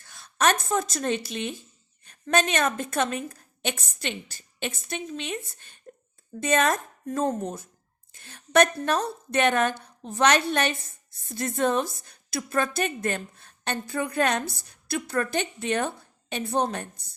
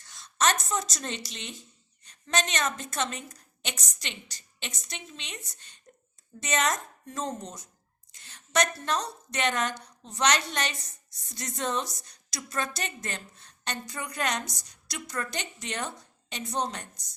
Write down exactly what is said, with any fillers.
Unfortunately, many are becoming extinct. Extinct means they are no more. But now there are wildlife reserves to protect them and programs to protect their environments.